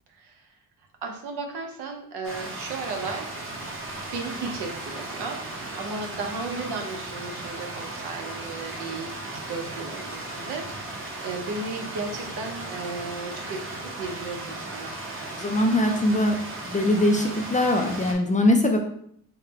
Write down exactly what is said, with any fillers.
Aslına bakarsan, eee, şu aralar beni hiç etkilemiyor ama daha önceden bir süre olsaydı, böyle, bir üç dört yıl öncesinde, eee, beni gerçekten, eee, çok etkiledi diyebilirim yani. O zaman hayatında belli değişiklikler var. Yani buna ne sebep?